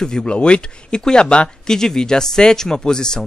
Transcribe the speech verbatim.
vírgula oito, e Cuiabá, que divide a sétima posição